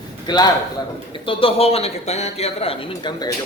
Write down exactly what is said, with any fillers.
Claro, claro. Estos dos jóvenes que están aquí atrás, a mí me encanta que ellos